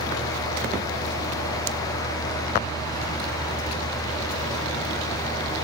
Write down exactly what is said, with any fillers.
(no speech)